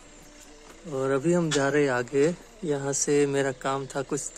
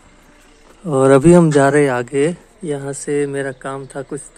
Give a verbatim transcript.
और अभी हम जा रहे हैं आगे। यहाँ से मेरा काम था कुछ